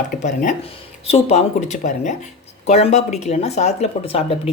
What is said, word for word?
சாப்பிட்டு பாருங்கள். சூப்பாகவும் குடிச்சு பாருங்கள். குழம்பா பிடிக்கலன்னா சாதத்தில் போட்டு சாப்பிட பிடிக்கும்.